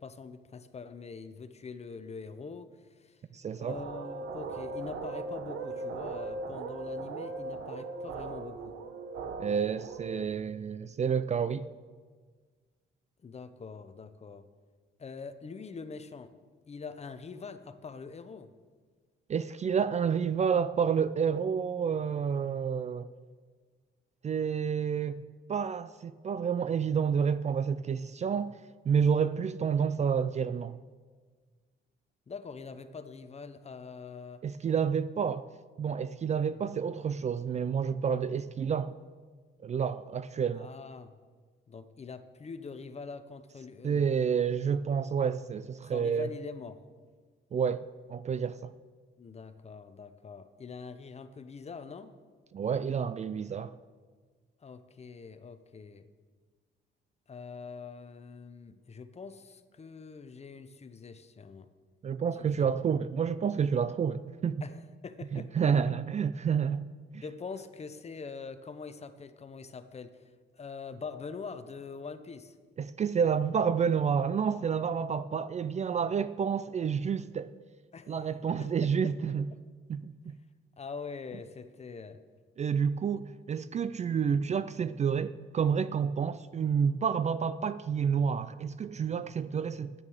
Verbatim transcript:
pas son but principal, mais il veut tuer le, le héros. C'est ça. Euh, ok, il n'apparaît pas beaucoup, tu vois. euh, Pendant l'animé, il n'apparaît pas vraiment beaucoup. Et c'est, c'est le cas, oui. D'accord, d'accord. Euh, lui, le méchant, il a un rival à part le héros. Est-ce qu'il a un rival à part le héros? Euh, C'est pas, c'est pas vraiment évident de répondre à cette question, mais j'aurais plus tendance à dire non. D'accord, il n'avait pas de rival à... Est-ce qu'il avait pas? Bon, est-ce qu'il avait pas, c'est autre chose, mais moi je parle de est-ce qu'il a, là, actuellement. Ah, donc il a plus de rival à contre lui. euh, C'est, je pense, ouais, c'est- ce Son rival, serait, il est mort. ouais, on peut dire ça. D'accord, d'accord. Il a un rire un peu bizarre, non? Ouais, il a un rire bizarre. Ok, ok. Euh, je pense que j'ai une suggestion. Je pense que tu l'as trouvé. Moi, je pense que tu l'as trouvé. Je pense que c'est... euh, comment il s'appelle? Comment il s'appelle? Euh, Barbe Noire de One Piece. Est-ce que c'est la barbe noire? Non, c'est la barbe à papa. Eh bien, la réponse est juste. La réponse est juste. Ah ouais, c'était... euh, Et du coup, est-ce que tu, tu accepterais comme récompense une barbe à papa qui est noire? Est-ce que tu accepterais cette